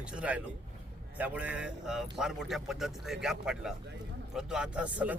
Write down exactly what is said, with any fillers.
राहिलो त्यामुळे फार मोठ्या पद्धतीने गॅप पडला, परंतु आता सलग